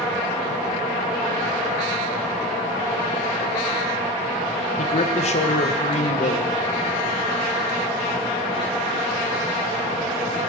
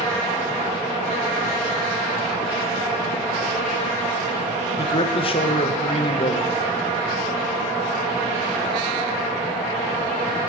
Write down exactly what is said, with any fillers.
He gripped the shoulder of Greeny Willie.